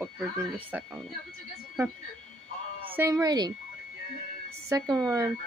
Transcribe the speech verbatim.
awkward in the second one. Huh. Same rating. Second one